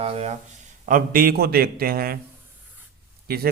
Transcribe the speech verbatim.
आ गया। अब डी को देखते हैं, किसे